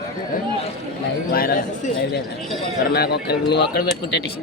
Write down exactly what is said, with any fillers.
Viral. మరి నాకు ఒక్క నువ్వు అక్కడ పెట్టుకుంటే